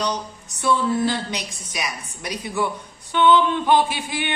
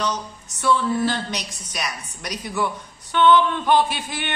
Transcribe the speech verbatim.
So, son makes sense, but if you go, some pochi